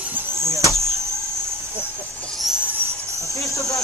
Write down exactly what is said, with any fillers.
A questo